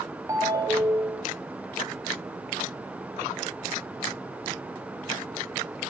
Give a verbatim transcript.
(no speech)